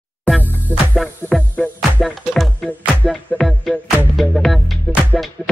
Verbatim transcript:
(no speech)